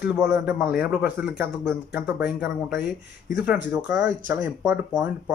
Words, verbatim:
పరిస్థితులు బాగాలంటే మనం లేనప్పుడు పరిస్థితులు ఎంతో ఎంతో భయంకరంగా ఉంటాయి. ఇది ఫ్రెండ్స్, ఇది ఒక చాలా ఇంపార్టెంట్ పాయింట్